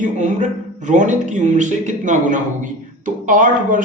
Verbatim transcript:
की उम्र रोनित की उम्र से कितना गुना होगी। तो आठ वर्ष